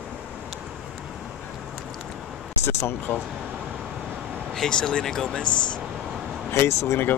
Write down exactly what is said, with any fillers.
What's this song called? Hey Selena Gomez. Hey Selena Gomez.